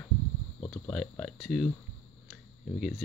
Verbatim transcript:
multiply it by two, and we get